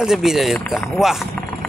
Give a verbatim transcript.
Ada video ka. Wah.